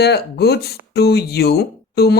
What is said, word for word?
the goods to you tomorrow.